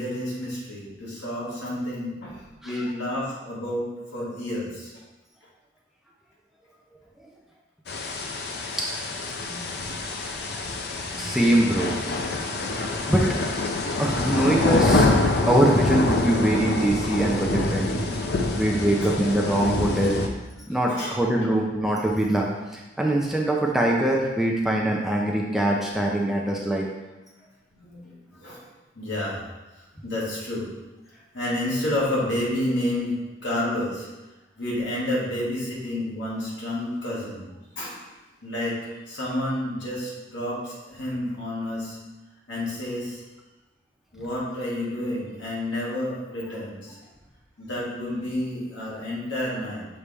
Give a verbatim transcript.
Delhi's mystery to solve something we laugh about for years. Same, bro. But uh, knowing us, our vision would be very easy and budget friendly. We'd wake up in the wrong hotel, not hotel room, not a villa. And instead of a tiger, we'd find an angry cat staring at us like, Yeah, that's true. And instead of a baby named Carlos, we'd end up babysitting one's drunk cousin. Like someone just drops him on us and says, "What are you doing?" and never returns. That would be our entire night.